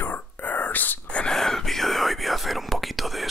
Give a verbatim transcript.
Doctor Earth. En el vídeo de hoy voy a hacer un poquito de